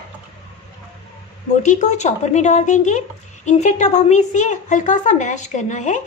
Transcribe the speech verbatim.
बोटी को चॉपर में डाल देंगे। इनफैक्ट अब हमें इसे हल्का सा मैश करना है